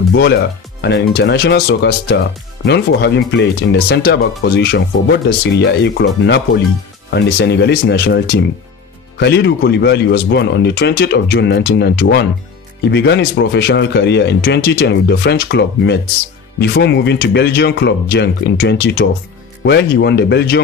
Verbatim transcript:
footballer and an international soccer star, known for having played in the centre-back position for both the Serie A club Napoli and the Senegalese national team. Kalidou Koulibaly was born on the twentieth of June nineteen ninety-one. He began his professional career in twenty ten with the French club Metz, before moving to Belgian club Genk in twenty twelve, where he won the Belgian